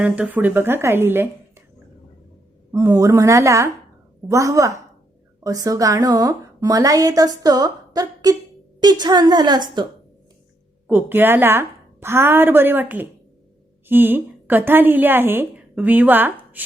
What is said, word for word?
नंतर पुढे बघा काय लिहिलंय. मोर म्हणाला, वाह वाह, असं गाणं मला येत असतं तर किती छान झालं असतं. कोकिळाला फार बरे वाटले. ही कथा लिहिली आहे वि वा